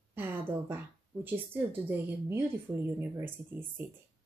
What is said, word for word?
Padova, which is still today a beautiful university city.